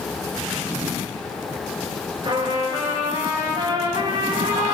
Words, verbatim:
(no speech)